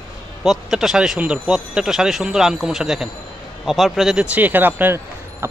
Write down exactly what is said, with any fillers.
প্রত্যেকটা শাড়ি সুন্দর, প্রত্যেকটা শাড়ি সুন্দর, আনকমন শাড়ি। দেখেন অফার প্রাইজে দিচ্ছি, এখানে আপনার